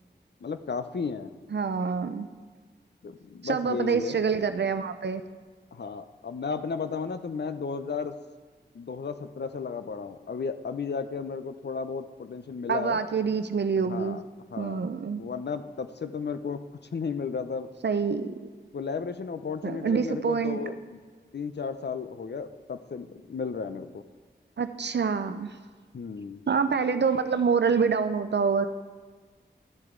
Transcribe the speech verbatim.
मतलब काफी हैं। हाँ, बस सब अपने यही है। स्ट्रगल कर रहे हैं वहां पे। हाँ, अब मैं अपना बताऊं ना, तो मैं दो हज़ार दो हज़ार सत्रह से लगा पड़ा हूँ। अभी अभी जाके मेरे को थोड़ा बहुत पोटेंशियल मिला अब है। आके रीच मिली होगी। हाँ हाँ, हम्म। वरना तब से तो मेरे को कुछ नहीं मिल रहा था। सही। कोलैबोरेशन अपॉर्चुनिटीज मेरे को तो डिसअपॉइंट। तीन चार साल हो गया, तब से मिल रहा है मेरे को। अच्छा। हम्म। हाँ, पहले तो मतलब मोरल भी डाउन होता होगा।